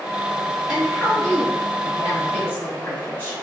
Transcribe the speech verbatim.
And how do you now fix your privilege?